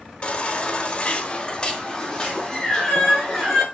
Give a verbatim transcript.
(no speech)